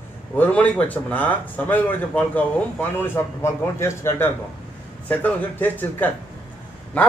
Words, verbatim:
ஒரு மணிக்கு வச்சோம்னா சமையல் வச்ச பால்காவும் பன்னெண்டு மணி சாப்பிட்ட பால்காவும் டேஸ்ட் கரெக்டாக இருக்கும். செத்த கொஞ்சம் டேஸ்ட் இருக்காது.